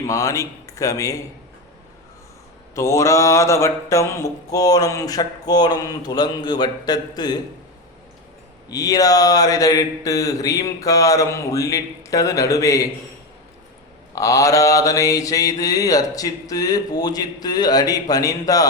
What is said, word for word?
மாணிக்கமே தோராத வட்டம் முக்கோணம் ஷட்கோணம் துலங்கு வட்டத்து ஈராரிதழிட்டு ஹ்ரீம்காரம் உள்ளிட்டது நடுவே ஆராதனை செய்து அர்ச்சித்து பூஜித்து அடி பணிந்தார்